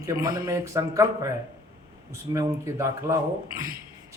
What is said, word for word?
के मन में एक संकल्प है, उसमें उनकी दाखिला हो।